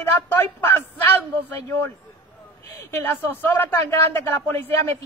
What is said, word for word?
Estoy pasando, señor. Y la zozobra tan grande que la policía me tiene.